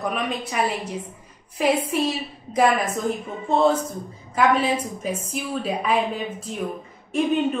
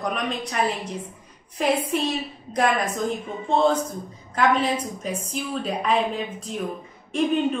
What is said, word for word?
economic challenges facing Ghana. So he proposed to cabinet to pursue the I M F deal, even though